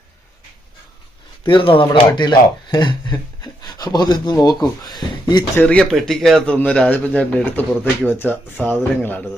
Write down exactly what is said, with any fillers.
തീർന്നോ നമ്മുടെ പെട്ടിയിലെ? അപ്പോൾ അതൊന്ന് നോക്കൂ, ഈ ചെറിയ പെട്ടിക്കകത്തുനിന്ന് രാജപ്പൻ ചേട്ടൻ എടുത്ത് പുറത്തേക്ക് വെച്ച സാധനങ്ങളാണിത്.